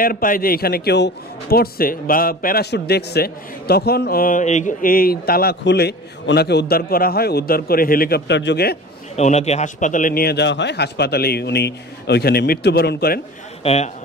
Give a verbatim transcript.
এর পায় যে এখানে কেউ পড়ছে বা প্যারাশুট দেখছে, তখন এই এই তালা খুলে ওনাকে উদ্ধার করা হয়। উদ্ধার করে হেলিকপ্টার যোগে ওনাকে হাসপাতালে নিয়ে যাওয়া হয়। হাসপাতালেই উনি ওইখানে মৃত্যুবরণ করেন।